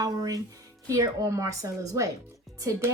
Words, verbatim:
Here on Marcella's Way. Today